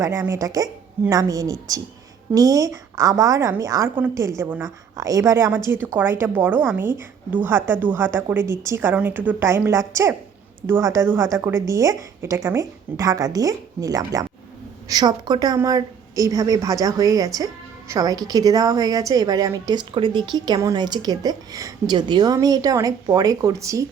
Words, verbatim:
এবারে আমি এটাকে নামিয়ে নিচ্ছি। নিয়ে আবার আমি আর কোনো তেল দেবো না। এবারে আমার যেহেতু কড়াইটা বড়, আমি দু হাতা দু হাতা করে দিচ্ছি, কারণ একটু তো টাইম লাগছে। দু হাতা দু হাতা করে দিয়ে এটাকে আমি ঢাকা দিয়ে নিলাম। সবকটা আমার এইভাবে ভাজা হয়ে গেছে, সবাইকে খেতে দেওয়া হয়ে গেছে। এবারে আমি টেস্ট করে দেখি কেমন হয়েছে খেতে। যদিও আমি এটা অনেক পরে করছি,